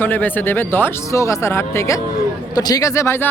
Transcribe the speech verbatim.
হলে বেচে দেবে দশ চৌগাছার হাট থেকে। তো ঠিক আছে ভাইজান।